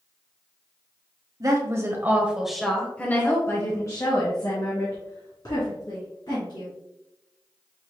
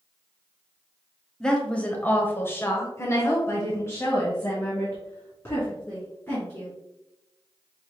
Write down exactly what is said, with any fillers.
That was an awful shock, and I hope I didn't show it as I murmured, "Perfectly, thank you."